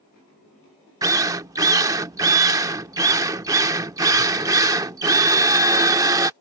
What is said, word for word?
(no speech)